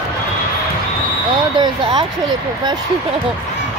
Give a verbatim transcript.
Oh, there's actually professional